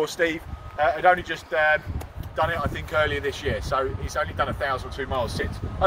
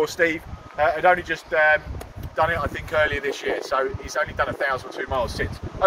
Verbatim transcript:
Steve uh, had only just um, done it, I think, earlier this year, so he's only done a thousand or two miles since.